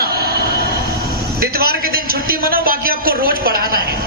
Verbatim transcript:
इतवार के दिन छुट्टी मनाओ, बाकी आपको रोज पढ़ाना है।